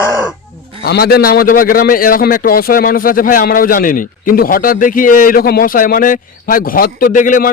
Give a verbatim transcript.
আমাদের নামজবা গ্রামে এরকম একটা অসহায় মানুষ আছে ভাই, আমরাও জানিনি, কিন্তু হঠাৎ দেখি এইরকম অসহায়, মানে ভাই ঘর তো দেখলে